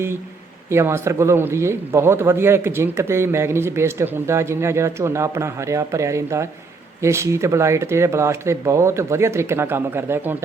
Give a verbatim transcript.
ਇਹ ਆਵਾਂਸਰ ਕੋਲੋਂ ਆਉਂਦੀ ਹੈ। ਬਹੁਤ ਵਧੀਆ ਇੱਕ ਜ਼ਿੰਕ ਤੇ ਮੈਗਨੀਜ਼ ਬੇਸਡ ਹੁੰਦਾ, ਜਿਹਦੇ ਨਾਲ ਜਿਹੜਾ ਝੋਨਾ ਆਪਣਾ ਹਰਿਆ ਭਰਿਆ ਰਹਿੰਦਾ। ਇਹ ਸ਼ੀਤ ਬਲਾਈਟ ਤੇ ਬਲਾਸਟ ਤੇ ਬਹੁਤ ਵਧੀਆ ਤਰੀਕੇ ਨਾਲ ਕੰਮ ਕਰਦਾ ਹੈ।